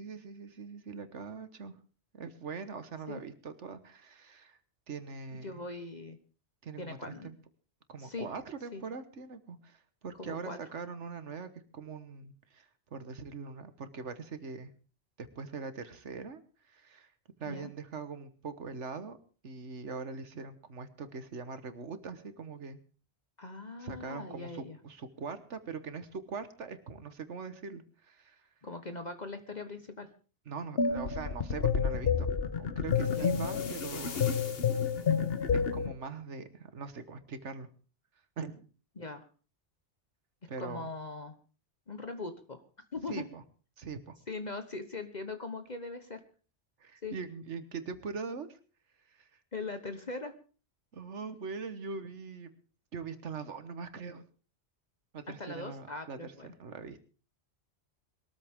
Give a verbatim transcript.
Sí, sí, sí, sí, sí, sí, la cacho. Es buena, o sea, no la he ¿Sí? visto toda. Yo Tiene, voy. tiene ¿Tiene como tres cuándo? temporadas, como Sí, cuatro sí, temporadas tiene, po. Porque como ahora cuatro. sacaron una nueva que es como un, por decirlo una, porque parece que después de la tercera la ¿Ya? habían dejado como un poco helado y ahora le hicieron como esto que se llama reboot, así como que sacaron Ah, como ya, ya, su, ya. su cuarta, pero que no es su cuarta, es como, no sé cómo decirlo. Como que no va con la historia principal. No, no, o sea, no sé porque no la he visto. Creo que sí Ya. va, pero es como más de, no sé cómo explicarlo. Ya. Es Pero como un reboot, po. sí, po, sí, po. Sí, no, sí, sí entiendo cómo que debe ser. ¿Y Sí. en, y en qué temporada vas? En la tercera. Oh, bueno, yo vi, yo vi hasta la dos nomás, creo. La ¿Hasta la tercera no dos? la, Ah, la pero es tercera buena. no la vi.